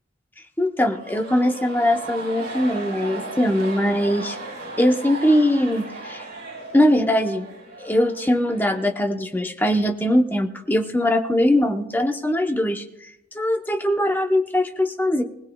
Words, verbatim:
Então, eu comecei a morar sozinha também, né, esse ano, mas eu sempre na verdade, eu tinha mudado da casa dos meus pais já tem um tempo, e eu fui morar com meu irmão, então era só nós dois. Então até que eu morava entre aspas sozinha.